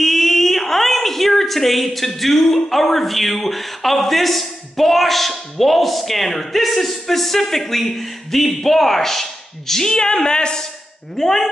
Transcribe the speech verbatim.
I'm here today to do a review of this Bosch wall scanner. This is specifically the Bosch G M S one